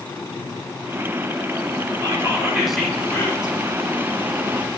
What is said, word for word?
My mama is moved.